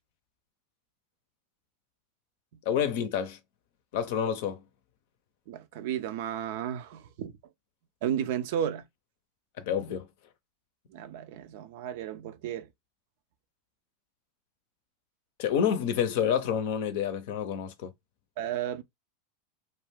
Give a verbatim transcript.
Uno è vintage, l'altro non lo so. Beh, ho capito, ma è un difensore. Eh beh, ovvio. Eh, vabbè, che ne so, magari era un portiere. Cioè, uno è un difensore, l'altro non ho idea perché non lo conosco. Eh,